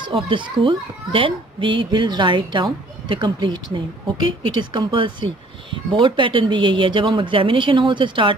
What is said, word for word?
of the school, then we will write down the complete name. Okay, it is compulsory. Board pattern भी यही है, जब हम examination hall से start